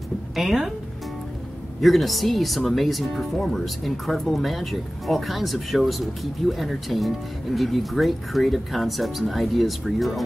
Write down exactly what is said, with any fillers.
And you're going to see some amazing performers, incredible magic, all kinds of shows that will keep you entertained and give you great creative concepts and ideas for your own